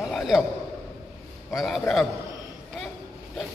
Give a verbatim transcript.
Vai lá, Léo. Vai lá, bravo.